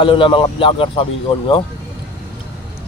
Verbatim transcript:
lalo na mga vlogger sa Bicol, no?